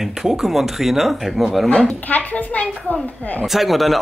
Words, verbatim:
Ein Pokémon-Trainer? Zeig mal, warte mal. Pikachu ist mein Kumpel. Zeig mal deine